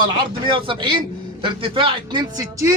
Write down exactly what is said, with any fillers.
العرض مية وسبعين، ارتفاع اتنين وستين.